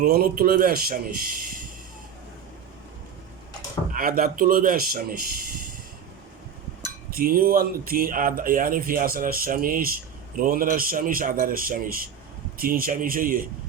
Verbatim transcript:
Onu başlamış. Adatlı başlamış. Tini ti yani fiyasal başlamış. Ron başlamış, ada başlamış. Tin şamış